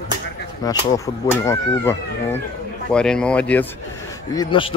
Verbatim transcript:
нашего футбольного клуба. Ну, парень молодец. Видно, что